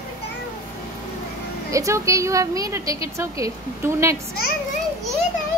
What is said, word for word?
It's okay. You have made it. It's okay. Do next.